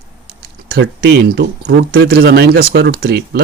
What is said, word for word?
thirty into root three three जा nine का square root three plus